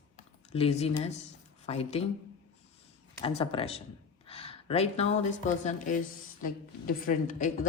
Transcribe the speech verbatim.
laziness, fighting, and suppression. Right now, this person is like different.